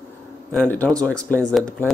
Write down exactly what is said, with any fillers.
And it also explains that the planet